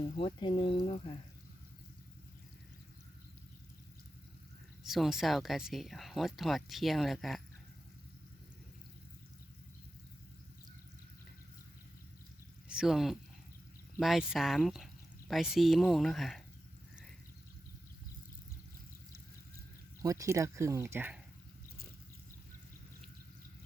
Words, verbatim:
หดเท่านึงเนาะค่ะส่งเสาร์ก็สิหดหอดเที่ยงแล้วก็ส่วงบ่ายสามบ่ายสี่โมงเนาะค่ะหดที่ละครึ่งจ้ะ